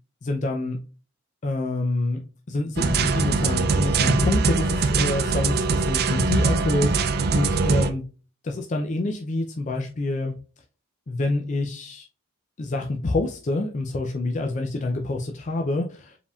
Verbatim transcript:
sind dann ähm, sind sind ungefähr Punkte für Songs, die C D erfüllt. Und ähm, das ist dann ähnlich wie zum Beispiel, wenn ich Sachen poste im Social Media, also wenn ich die dann gepostet habe,